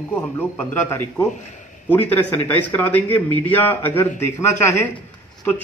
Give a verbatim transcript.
को हम लोग पंद्रह तारीख को पूरी तरह सैनिटाइज करा देंगे। मीडिया अगर देखना चाहें तो